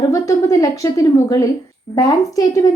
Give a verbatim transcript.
അറുപത്തൊമ്പത് ലക്ഷത്തിന് മുകളിൽ ബാങ്ക് സ്റ്റേറ്റ്മെന്റ്